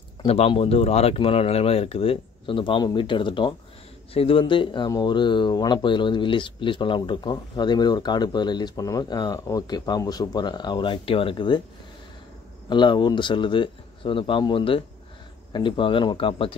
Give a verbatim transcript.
இந்த பாம்பு வந்து ஒரு ஆரோக்கியமான நிலைமையில் இருக்குது. ஸோ இந்த பாம்பை மீட்டு எடுத்துட்டோம். ஸோ இது வந்து நம்ம ஒரு வனப்பகுதியில் வந்து ரிலீஸ் ரிலீஸ் பண்ணலாம்னு இருக்கோம். ஸோ அதேமாதிரி ஒரு காடு பகுதியில் ரிலீஸ் பண்ணோம். ஓகே, பாம்பு சூப்பராக ஒரு ஆக்டிவாக இருக்குது, நல்லா ஊர்ந்து செல்லுது. ஸோ இந்த பாம்பு வந்து கண்டிப்பாக நம்ம காப்பாற்றி